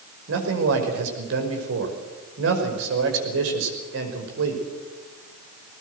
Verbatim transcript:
Nothing like it has been done before, nothing so expeditious and complete.